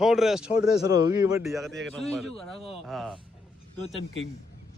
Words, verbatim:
छोड़ रेस छोड़ रेस होगी बड़ी जाती है एक नंबर। हां दो चन किंग